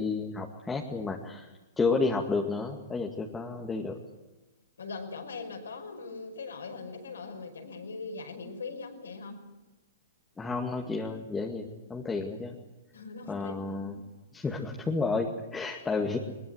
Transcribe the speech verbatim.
Đi học hát nhưng mà chưa có đi học được nữa, tới giờ chưa có đi được. Mà gần chỗ em là có, ưm, cái loại hình mấy cái loại hình mà chẳng hạn như dạy miễn phí giống vậy hông? Hông đâu chị ơi, dễ gì, tốn tiền nữa chứ. Ờ, Tốn tiền. đúng rồi, tại vì